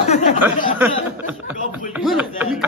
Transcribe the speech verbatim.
Go put you